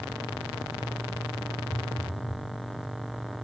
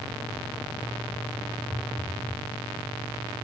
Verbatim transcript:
(no speech)